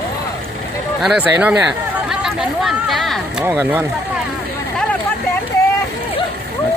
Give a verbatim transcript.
น่าได้ใส่น้องเนี่ยมากันนวลจ้าโอ้กันนวล